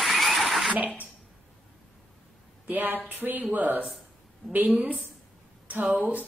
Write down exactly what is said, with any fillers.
net. There are three words: beans, toast,